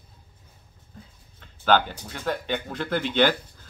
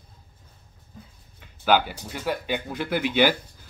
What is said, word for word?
Tak, jak můžete, jak můžete vidět,